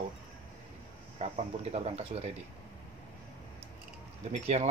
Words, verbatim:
kapanpun kita berangkat sudah ready. Demikianlah